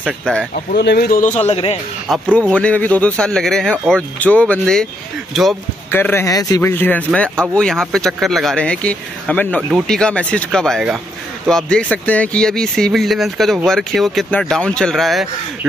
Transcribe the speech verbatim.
सकता है। अप्रूव होने में भी दो दो साल लग रहे हैं अप्रूव होने में भी दो दो साल लग रहे हैं और जो बंदे जॉब कर रहे हैं सिविल डिफेंस में अब वो यहाँ पे चक्कर लगा रहे हैं कि हमें ड्यूटी का मैसेज कब आएगा। तो आप देख सकते हैं कि अभी सिविल डिफेंस का जो वर्क है वो कितना डाउन चल रहा है।